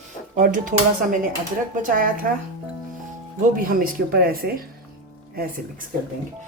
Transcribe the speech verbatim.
और जो थोड़ा सा मैंने अदरक बचाया था वो भी हम इसके ऊपर ऐसे ऐसे मिक्स कर देंगे।